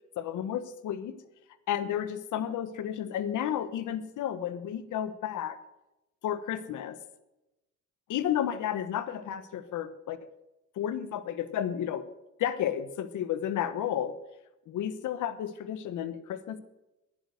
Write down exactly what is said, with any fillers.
Some of them were sweet, and there were just some of those traditions. And now, even still, when we go back for Christmas, even though my dad has not been a pastor for like forty something, it's been, you know, decades since he was in that role, we still have this tradition. And Christmas